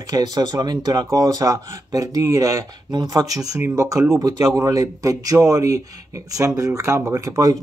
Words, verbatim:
che è solamente una cosa per dire, non faccio nessun in bocca al lupo, ti auguro le peggiori, sempre sul campo, perché poi